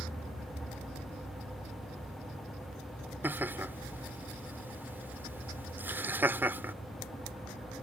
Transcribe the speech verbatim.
(no speech)